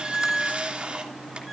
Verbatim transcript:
(no speech)